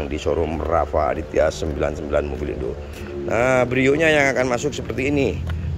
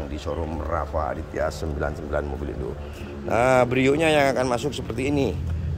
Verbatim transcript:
di showroom Rafa Aditya sembilan puluh sembilan Mobilindo. Nah, Brio-nya yang akan masuk seperti ini.